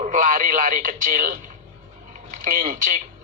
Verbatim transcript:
lari-lari kecil, ngincik,